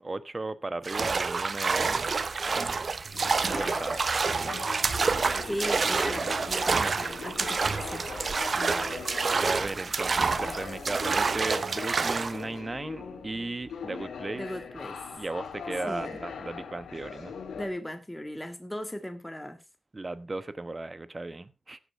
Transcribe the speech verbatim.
ocho para arriba de uno. Sí, a ver, entonces, después me queda este Brooklyn Nine-Nine y The Good Place. The Good Place. Y a vos te queda sí. The Big Bang Theory, ¿no? The Big Bang Theory, las doce temporadas. Las doce temporadas, escucha bien.